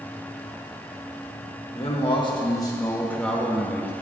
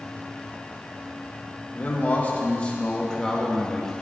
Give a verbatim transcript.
When walks teens know travel when they're